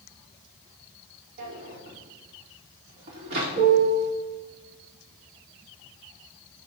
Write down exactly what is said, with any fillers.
(no speech)